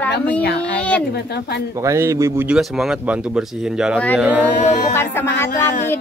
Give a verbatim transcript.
Amin. Makanya ibu-ibu juga semangat bantu bersihin jalannya. Waduh, bukan semangat lagi.